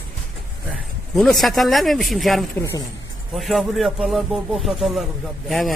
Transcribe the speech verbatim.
Bunu satarlar mıymış imşarımız kurusunu? Hoşafını yaparlar, bol bol satarlar. Evet.